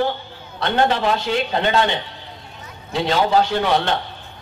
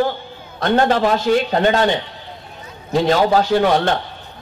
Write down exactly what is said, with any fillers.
ಅನ್ನದ ಭಾಷೆ ಕನ್ನಡನೇ, ನೀನ್ ಯಾವ ಭಾಷೆನೂ ಅಲ್ಲ.